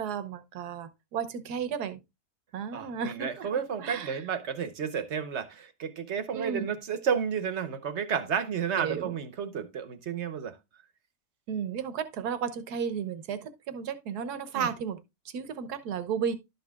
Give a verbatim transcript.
Ờ, mặc, ờ, Y two K đó bạn. Á. Ờ, mình lại không biết phong cách đấy, bạn có thể chia sẻ thêm là cái cái cái phong cách đấy Ừm. nó sẽ trông như thế nào? Nó có cái cảm giác như thế nào được không? Hiểu. Mình không tưởng tượng, mình chưa nghe bao giờ. Ừm, cái phong cách thật ra là Y two K thì mình sẽ thích cái phong trách này nó nó nó pha Ừm. thêm một xíu cái phong cách là Gobi.